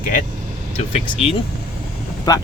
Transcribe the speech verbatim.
get to fix in, plug